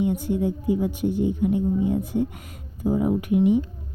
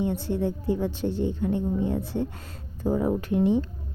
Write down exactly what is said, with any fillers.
আছে, দেখতেই পাচ্ছে যে এখানে ঘুমিয়ে আছে, তো ওরা উঠেনি।